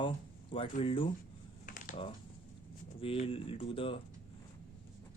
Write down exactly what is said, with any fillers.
Now what we'll do, uh, we'll do the